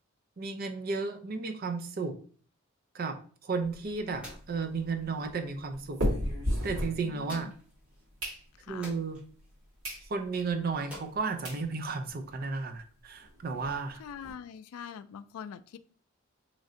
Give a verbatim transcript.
มีเงินเยอะไม่มีความสุข กับคนที่แบบ เออ มีเงินน้อยแต่มีความสุข แต่จริง ๆ แล้วอะ คคื่ะ อ คนมีเงินน้อยเขาก็อาจจะไม่มีความสุขก็ได้นะคะ แบบว่า ใช่ ๆ แบบบางคนแบบที่